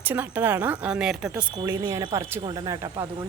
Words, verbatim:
പറിച്ച് നട്ടതാണ്. നേരത്തെ സ്കൂളിൽ നിന്ന് ഞാൻ പറിച്ച് കൊണ്ടുവന്ന കേട്ടോ. അപ്പോൾ അതുകൊണ്ട്